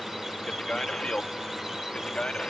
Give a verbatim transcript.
Good to go into field. Good to go into